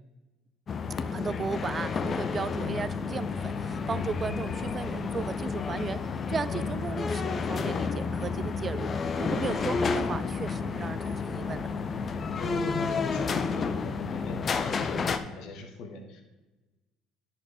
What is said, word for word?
很多博物馆啊，它都会标注 A I 重建部分，帮助观众区分原作和技术还原，这样既尊重历史，方便理解科技的介入。没有修改的话，确实让人产生疑问了。而且是复原。